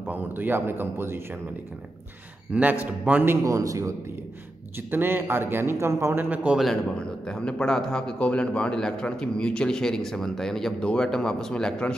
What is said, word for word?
Compound, तो ये आपने कंपोजिशन में लिखना है। नेक्स्ट बॉन्डिंग कौन सी होती है, जितने ऑर्गेनिक कंपाउंड में कोवेलेंट बॉन्ड होता है, हमने पढ़ा था कि कोवेलेंट बॉन्ड इलेक्ट्रॉन की म्यूचुअल शेयरिंग से बनता है, यानी जब दो एटम आपस में इलेक्ट्रॉन